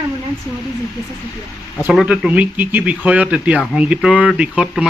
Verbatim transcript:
আচলতে তুমি কি কি বিষয়ত এতিয়া সংগীতৰ দিশত তোমাৰ